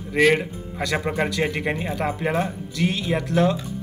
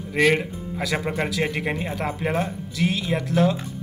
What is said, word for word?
red अशा प्रकारचे या ठिकाणी आता आपल्याला जी यातलं